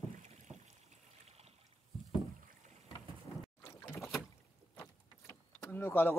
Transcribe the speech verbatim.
Ano, kala ko